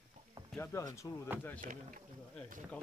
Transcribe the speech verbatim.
比较不要很粗鲁的在前面那个，哎、欸，高。